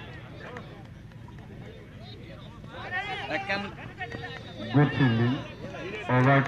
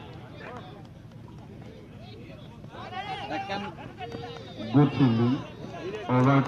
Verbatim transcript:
Good fielding. Over.